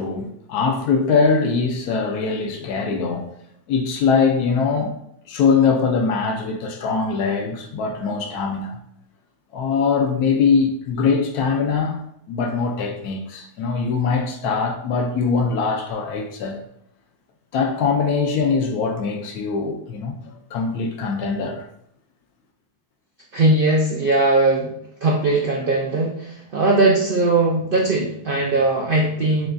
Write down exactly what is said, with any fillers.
Half prepared is uh, really scary though. It's like, you know, showing up for the match with the strong legs but no stamina. Or maybe great stamina but no techniques. You know, you might start but you won't last or excel. That combination is what makes you, you know, complete contender. Yes, yeah, complete content. Uh, that's uh, that's it, and uh, I think